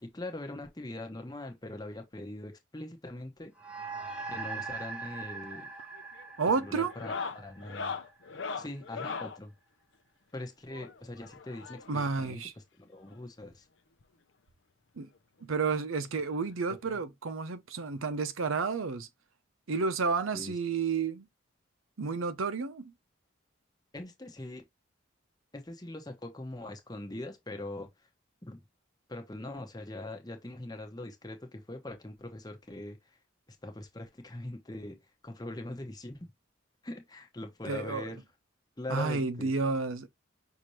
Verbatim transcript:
Y claro, era una actividad normal, pero él había pedido explícitamente que no usaran el, el celular ¿Otro? para, para nada. Sí, ajá, otro. Pero es que, o sea, ya si te dicen explícitamente, May, pues no lo usas. pero es, es que, uy, Dios, Total. pero ¿cómo se son tan descarados? Y lo usaban Sí, sí. así muy notorio. Este sí, este sí lo sacó como a escondidas, pero, pero pues no, o sea, ya, ya te imaginarás lo discreto que fue para que un profesor que está pues prácticamente con problemas de visión lo pueda Eh, oh, ver ay, claramente. Dios.